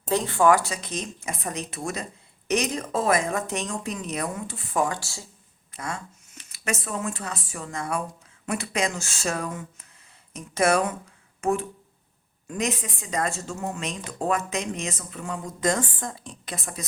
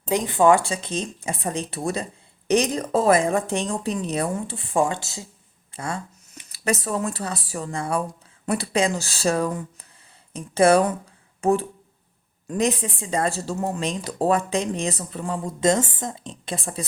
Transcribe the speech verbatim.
bem forte aqui, essa leitura. Ele ou ela tem opinião muito forte, tá? Pessoa muito racional, muito pé no chão. Então, por necessidade do momento, ou até mesmo por uma mudança que essa pessoa